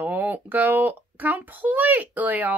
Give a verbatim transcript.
Don't go completely all